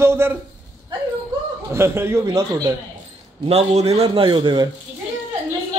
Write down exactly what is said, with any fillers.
उधर यो भी ना छोटा है ना वो देवर ना यो देवर